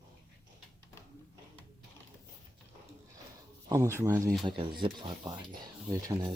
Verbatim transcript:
Almost reminds me of like a Ziploc bag. They're trying to